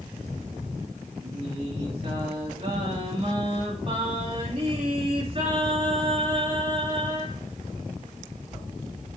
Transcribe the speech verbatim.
Ni sa ga ma pa ni sa